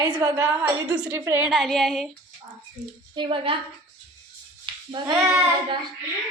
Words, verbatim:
Guys बघा माझी दुसरी फ्रेंड आली आहे. हे बघा बघा